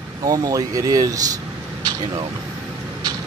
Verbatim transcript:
Normally it is, you know,